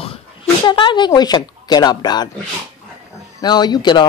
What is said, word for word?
He said, I think we should get up, Dad. No, you get up.